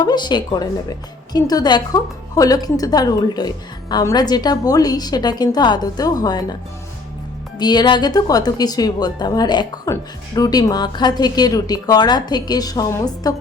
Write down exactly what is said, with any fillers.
হবে সে করে নেবে। কিন্তু দেখো হলো কিন্তু তার উল্টোই, আমরা যেটা বলি সেটা কিন্তু আদতেও হয় না। বিয়ের আগে তো কত কিছুই বলতাম, আর এখন রুটি মাখা থেকে রুটি করা থেকে সমস্ত